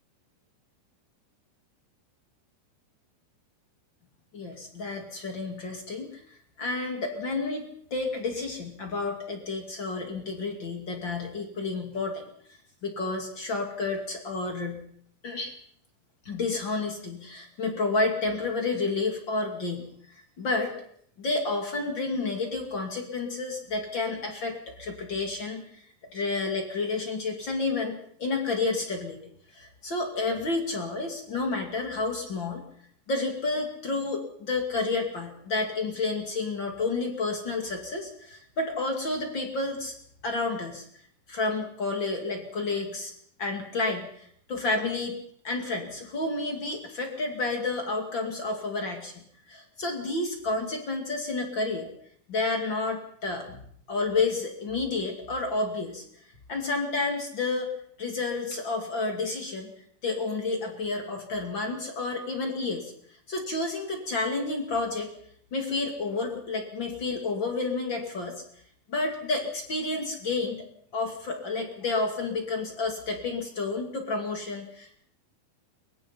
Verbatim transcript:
Yes, that's very interesting. And when we take a decision about ethics or integrity that are equally important, because shortcuts or dishonesty may provide temporary relief or gain, but they often bring negative consequences that can affect reputation, re- like relationships, and even in a career stability. So every choice, no matter how small, the ripple through the career path that influencing not only personal success but also the people's around us, from colle- like colleagues and client to family and friends who may be affected by the outcomes of our action. So these consequences in a career, they are not uh, always immediate or obvious, and sometimes the results of a decision they only appear after months or even years. So choosing a challenging project may feel over like may feel overwhelming at first, but the experience gained of like they often becomes a stepping stone to promotion,